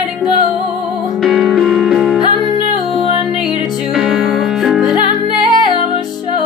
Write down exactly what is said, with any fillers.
letting go. I knew I needed you, but I